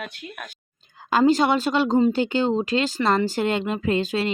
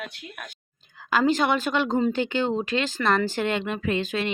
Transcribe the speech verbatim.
আছি। আমি সকাল সকাল ঘুম থেকে উঠে স্নান সেরে একদম ফ্রেশ হয়ে